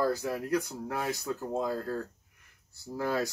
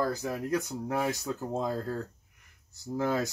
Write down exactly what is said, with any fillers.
wires down. You get some nice looking wire here. It's nice.